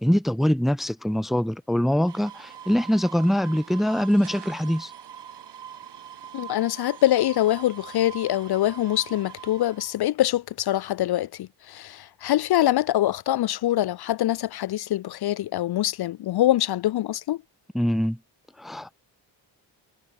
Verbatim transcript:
إن أنتِ تدوّري بنفسِك في المصادر أو المواقع اللي إحنا ذكرناها قبل كده قبل ما تشاركي الحديث. إمم، أنا ساعات بالاقي رواه البخاري أو رواه مسلم مكتوبة، بس بقيت باشُك بصراحة دلوقتي. هل في علامات أو أخطاء مشهورة لو حد نسب حديث للبخاري أو مسلم وهو مش عندهم أصلًا؟ إمم.